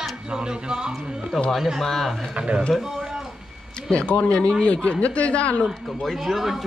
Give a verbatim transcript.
Tàu hỏa nhập ma. Mẹ con nhà Ninh nhiều chuyện nhất thế gian luôn.